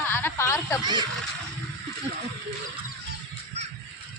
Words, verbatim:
ஆனால் பார்க் அப்படி